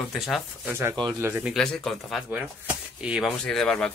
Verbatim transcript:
con Tesaf, o sea, con los de mi clase, con Tafaz, bueno, y vamos a ir de barbacoa.